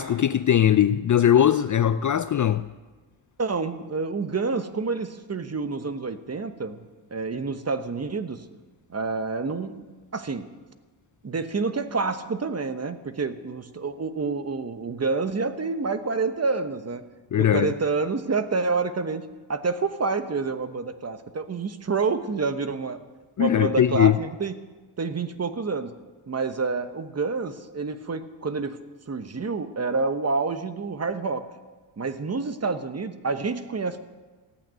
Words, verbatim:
O que que tem ali? Guns N' Roses? É rock clássico? Não. Não, é, o Guns, como ele surgiu nos anos oitenta é, e nos Estados Unidos, é, não, assim, defino o que é clássico também, né? Porque o, o, o, o Guns já tem mais de quarenta anos, né? Tem quarenta anos, até, teoricamente, até Foo Fighters é uma banda clássica. Até os Strokes já viram uma, uma é, banda clássica que tem, tem vinte e poucos anos. Mas uh, o Guns, ele foi, quando ele surgiu, era o auge do hard rock. Mas nos Estados Unidos, a gente conhece